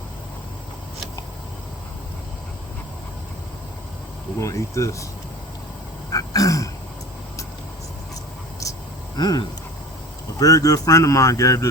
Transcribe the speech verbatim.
We're gonna eat this. mm. A very good friend of mine gave this